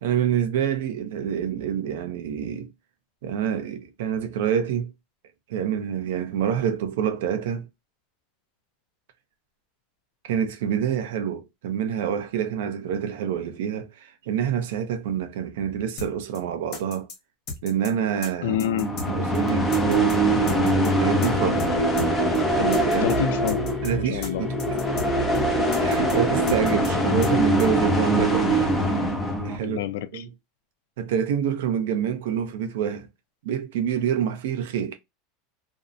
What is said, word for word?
أنا بالنسبة لي ال ال ال ال يعني يعني أنا أنا ذكرياتي هي من يعني في مراحل الطفولة بتاعتها كانت في بداية حلوة، كان منها أو أحكي لك أنا على الذكريات الحلوة اللي فيها، إن إحنا في ساعتها كنا كان كانت لسه الأسرة مع بعضها، لأن أنا إمم. أظن لأ أنت مش موجود أنا في والله. كنت لا تستعجل دلوقتي متجوز وكام ولاد الله حلو يبارك لك. فالتلاتين دول كانوا متجمعين كلهم في بيت واحد، بيت كبير يرمح فيه الخيل.